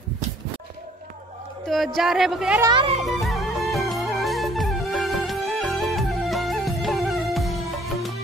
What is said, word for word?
तो जा रहे बकरे, अरे आ रहे